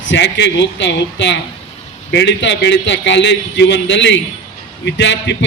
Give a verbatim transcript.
ಶಾಖೆಗೆ ಹೋಗ್ತಾ ಹೋಗ್ತಾ ಬೆಳೀತಾ ಬೆಳೀತಾ ಕಾಲೇಜ್ ಜೀವನದಲ್ಲಿ ವಿದ್ಯಾರ್ಥಿ